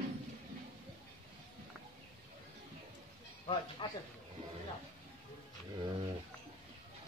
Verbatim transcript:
Right,